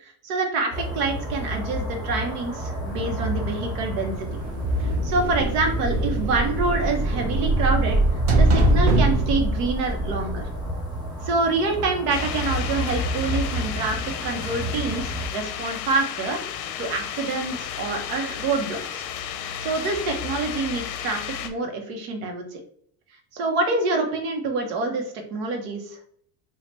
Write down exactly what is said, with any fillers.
So the traffic lights can adjust the timings based on the vehicle density. So, for example, if one road is heavily crowded, the signal can stay greener longer. So, real time data can also help police and traffic control teams respond faster to accidents or uh, roadblocks. So, this technology makes traffic more efficient, I would say. So, what is your opinion towards all these technologies?